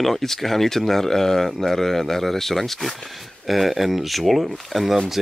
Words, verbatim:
nog iets gaan eten naar, uh, naar, uh, naar een restaurantje uh, in Zwolle. En dan zijn